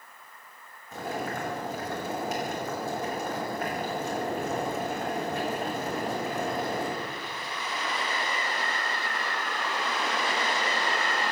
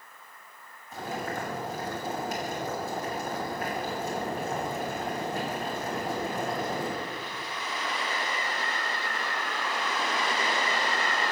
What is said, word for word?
(no speech)